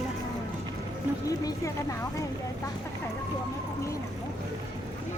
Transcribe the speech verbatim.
เมื่อกี้มีเสื้อกันหนาวให้ยายตักตะไคร้ตะตัวไม่คงนี่หนาว